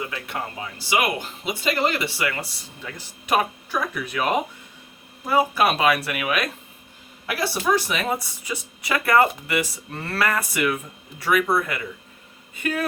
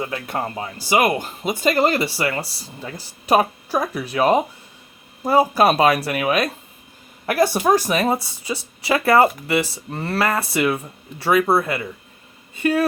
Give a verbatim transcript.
the big combine. So, let's take a look at this thing. Let's, I guess, talk tractors, y'all. Well, combines anyway. I guess the first thing, let's just check out this massive Draper header. Huge.